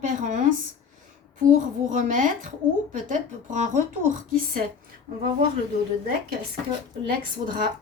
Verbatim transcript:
tempérance pour vous remettre ou peut-être pour un retour, qui sait. On va voir le dos de deck. Est-ce que l'ex voudra